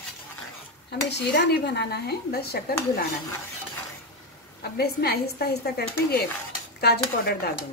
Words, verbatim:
हमें शीरा नहीं बनाना है, बस शक्कर घुलाना है। अब मैं इसमें आहिस्ता आहिस्ता करके ये काजू पाउडर डाल दूंगी।